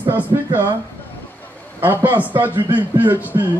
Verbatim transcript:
Mister Speaker, Abbas Tajuddin, P H D,